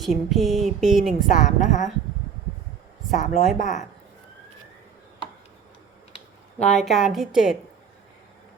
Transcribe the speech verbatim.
ชิมพีปีหนึ่งสามนะคะสามร้อยบาทรายการที่เจ็ด